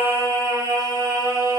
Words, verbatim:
(no speech)